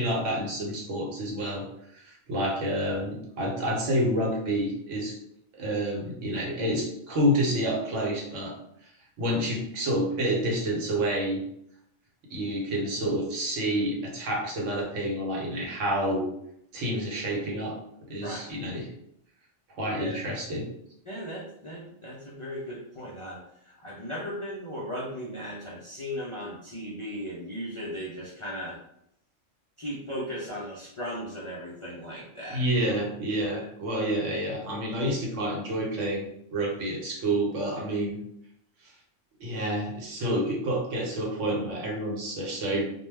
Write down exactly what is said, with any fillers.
like that in some sports as well. Like, um, I'd I'd say rugby is, um, you know, it's cool to see up close, but once you've sort of bit of distance away, you can sort of see attacks developing or like, you know, how teams are shaping up is, Right. you know, quite Yeah. interesting. Yeah, that's that that's a very good point. Uh, I've never been to a rugby match. I've seen them on T V, and usually they just kind of keep focus on the scrums and everything like that. Yeah, yeah. Well, yeah, yeah. I mean, I used to quite enjoy playing rugby at school, but I mean, yeah, it's sort of got gets to a point where everyone's so so